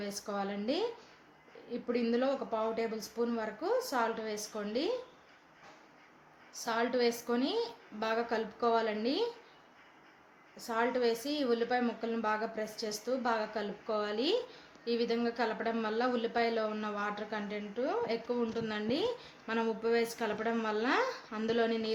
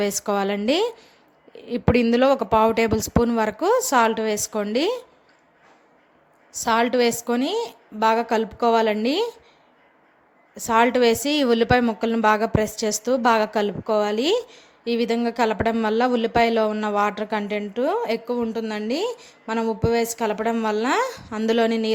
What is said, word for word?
వేసుకోవాలండి. ఇప్పుడు ఇందులో ఒక పావు టేబుల్ స్పూన్ వరకు సాల్ట్ వేసుకోండి. సాల్ట్ వేసుకొని బాగా కలుపుకోవాలండి. సాల్ట్ వేసి ఉల్లిపాయ ముక్కలను బాగా ప్రెస్ చేస్తూ బాగా కలుపుకోవాలి. ఈ విధంగా కలపడం వల్ల ఉల్లిపాయలో ఉన్న వాటర్ కంటెంట్ ఎక్కువ ఉంటుందండి. మనం ఉప్పు వేసి కలపడం వల్ల అందులోని నీరు